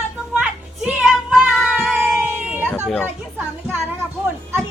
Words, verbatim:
จังหวัดเชียงใหม่แล้วต่อเวลายี่สิบสามนาฬิกานะคะคุณ